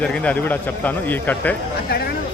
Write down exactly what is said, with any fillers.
జరిగింది అది కూడా చెప్తాను. ఈ కట్టే